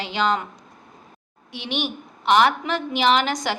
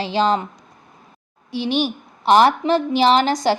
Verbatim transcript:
யாம். இனி ஆத்ம ஞான சகித